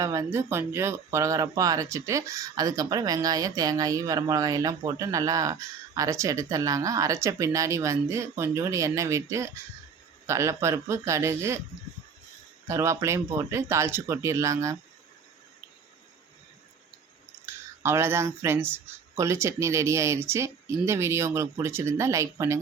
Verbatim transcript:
வந்து கொஞ்சம் கொரகரப்பாக அரைச்சிட்டு அதுக்கப்புறம் வெங்காயம் தேங்காய் வரமிளகாயெல்லாம் போட்டு நல்லா அரைச்சி எடுத்துடலாங்க. அரைச்ச பின்னாடி வந்து கொஞ்சோண்டு எண்ணெய் விட்டு கடலப்பருப்பு கடுகு கருவேப்பிலையும் போட்டு தாளித்து கொட்டிடலாங்க. அவ்வளோதாங்க ஃப்ரெண்ட்ஸ், கொள்ளு சட்னி ரெடி ஆயிடுச்சு. இந்த வீடியோ உங்களுக்கு பிடிச்சிருந்தா லைக் பண்ணுங்கள்.